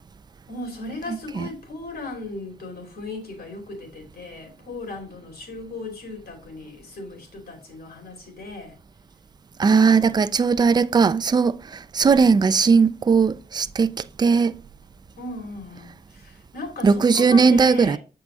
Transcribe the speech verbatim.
もうそれがすごいポーランドの雰囲気がよく出てて、ポーランドの集合住宅に住む人たちの話で、ああ、だからちょうどあれか、そう、ソ連が侵攻してきて、うんうん、なんかろくじゅうねんだいぐらい。